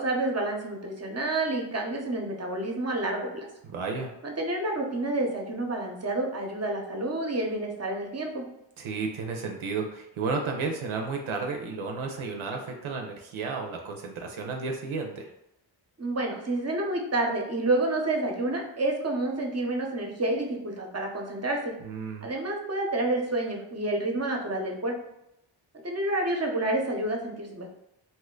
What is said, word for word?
usar desbalance nutricional y cambios en el metabolismo a largo plazo. Vaya. Mantener una rutina de desayuno balanceado ayuda a la salud y el bienestar en el tiempo. Sí, tiene sentido. Y bueno, también cenar muy tarde y luego no desayunar afecta la energía o la concentración al día siguiente. Bueno, si se cena muy tarde y luego no se desayuna, es común sentir menos energía y dificultad para concentrarse. Mm, Además, puede alterar el sueño y el ritmo natural del cuerpo. Mantener horarios regulares ayuda a sentirse mejor.